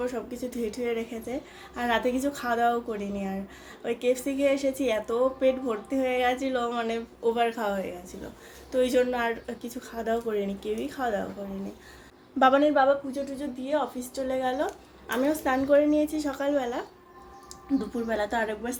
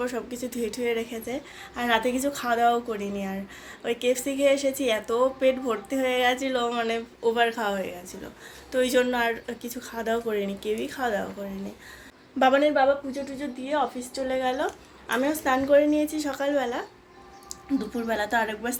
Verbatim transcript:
সব কিছু ধুয়ে ধুয়ে রেখেছে। আর রাতে কিছু খাওয়া দাওয়াও করিনি, আর ওই কেএফসি খেয়ে এসেছি, এত পেট ভর্তি হয়ে গেছিলো, মানে ওভার খাওয়া হয়ে গেছিলো, তো ওই জন্য আর কিছু খাওয়া দাওয়া করিনি, কেউই খাওয়া দাওয়া করিনি। বাবানের বাবা পুজো টুজো দিয়ে অফিস চলে গেল, আমিও স্নান করে নিয়েছি সকালবেলা, দুপুরবেলা তো আরেকবার